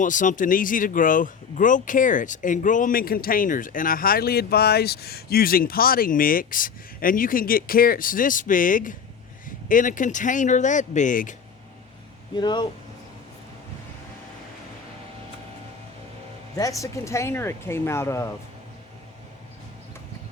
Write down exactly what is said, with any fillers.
Want something easy to grow, grow carrots and grow them in containers, and I highly advise using potting mix, and you can get carrots this big in a container that big, you know. That's the container it came out of.